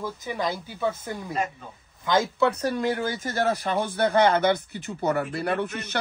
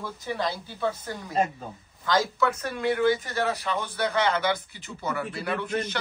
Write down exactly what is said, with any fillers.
হচ্ছে ninety percent মেয়ে, একদম ফাইভ পার্সেন্ট মেয়ে রয়েছে যারা সাহস দেখায় আদার্স কিছু পড়ার। বেনারসির